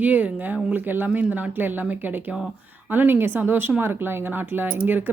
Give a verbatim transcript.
இருங்க, உங்களுக்கு எல்லாமே இந்த நாட்டில் எல்லாமே கிடைக்கும். அதனால் நீங்கள் சந்தோஷமாக இருக்கலாம் எங்கள் நாட்டில். இங்கே இருக்கிற